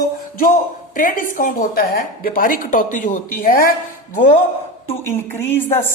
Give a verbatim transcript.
जो trade discount होता है, व्यापारिक कटौती जो होती है वो टू इंक्रीज द